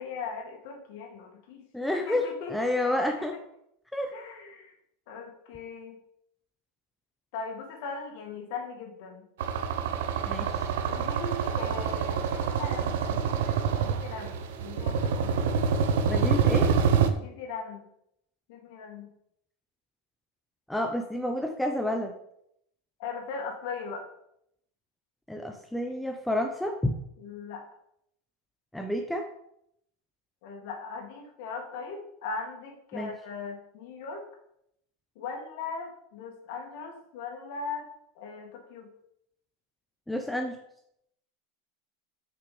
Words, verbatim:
يا عرق تركي يعني مقولكيش. ايوه بقى. اوكي. طيب بصي سهل، يعني سهل جدا. ماشي. دي آه اسمها امريكي وديزني لاند. مدينة ايه؟ ديزني لاند. ديزني لاند. اه بس دي موجودة في كذا بلد. آه بس هي الأصلية بقى. الأصلية في فرنسا؟ لا. أمريكا؟ لا هدي اختيارات. طيب عندك ماشي. آه، نيويورك ولا لوس أنجلوس ولا آه، طوكيو. لوس أنجلوس.